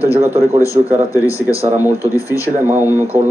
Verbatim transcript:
Il giocatore con le sue caratteristiche sarà molto difficile, ma un, con